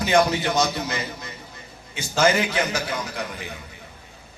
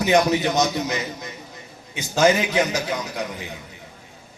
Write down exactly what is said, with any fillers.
अपनी अपनी जमातों में इस दायरे के अंदर काम कर रहे हैं।